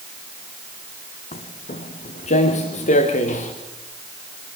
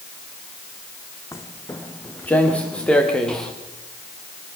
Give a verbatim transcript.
Jenks staircase.